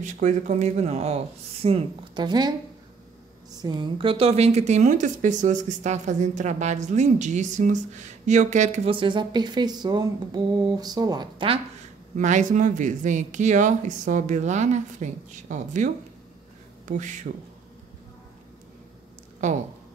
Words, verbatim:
de coisa comigo, não. Ó, cinco, tá vendo? Cinco. Eu tô vendo que tem muitas pessoas que estão fazendo trabalhos lindíssimos e eu quero que vocês aperfeiçoem o solado, tá? Mais uma vez, vem aqui, ó, e sobe lá na frente, ó, viu? Puxou. Ó.